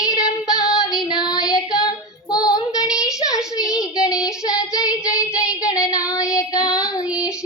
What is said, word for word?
Rambha Vinayaka Om Ganesha Shri Ganesha Jai Jai Jai Gananayaka.